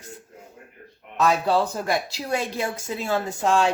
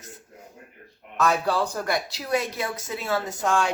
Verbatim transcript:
I've also got two egg yolks sitting on the side.